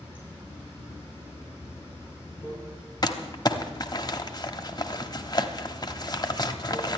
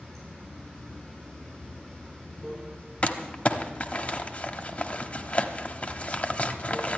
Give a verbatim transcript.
(no speech)